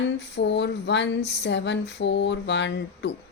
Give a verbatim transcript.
one four one seven four one two.